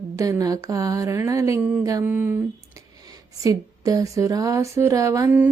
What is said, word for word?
మర్దన కారణలింగం సిద్ధసురాసురవంద